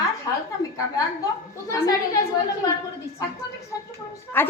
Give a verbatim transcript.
আর হালকা মেকআপ একদম তোর শাড়িটা বলে বার করে দিচ্ছি এখন শাড়িটা পরছ না।